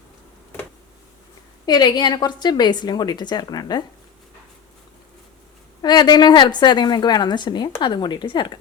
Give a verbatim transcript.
ഇതിലേക്ക് ഞാൻ കുറച്ച് ബേസിലും കൂടിയിട്ട് ചേർക്കുന്നുണ്ട്. അത് ഏതെങ്കിലും ഹെർബ്സ് ഏതെങ്കിലും നിങ്ങൾക്ക് വേണമെന്ന് വെച്ചിട്ടുണ്ടെങ്കിൽ അതും കൂടിയിട്ട് ചേർക്കാം.